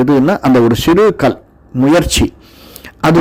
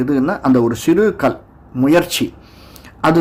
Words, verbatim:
இதுன்னா அந்த ஒரு சிறு கல் முயற்சி